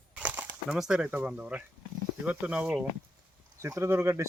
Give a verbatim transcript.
ನಮಸ್ತೆ ರೈತ ಬಾಂಧವರೇ, ಇವತ್ತು ನಾವು ಚಿತ್ರದುರ್ಗ ಡಿಸ್ಟ್ರಿಕ್ಟ್